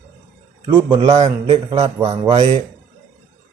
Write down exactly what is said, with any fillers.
รูดบนล่างเลขนาคราชวางไว้